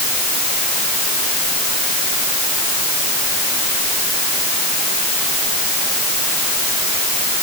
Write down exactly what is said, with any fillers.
(no speech)